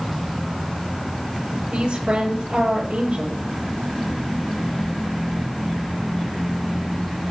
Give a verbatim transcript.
These friends are our angels.